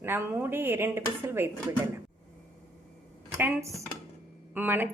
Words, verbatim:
நான் மூடி இரண்டு விசில் வைத்து விடலாம். ஃப்ரெண்ட்ஸ், மணக்க